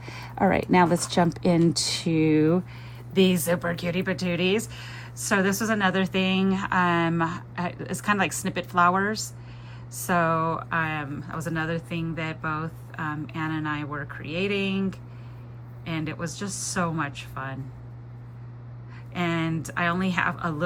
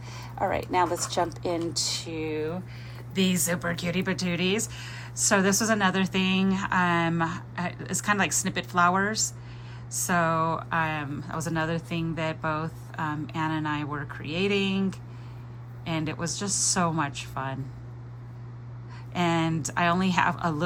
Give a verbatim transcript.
All right, now let's jump into these super cutie patooties. So this was another thing. Um, it's kind of like snippet flowers. So um, that was another thing that both um, Anna and I were creating, and it was just so much fun. And I only have a little